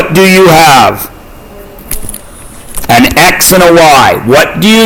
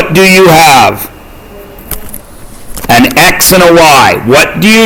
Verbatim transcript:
do you have? An X and a Y. What do you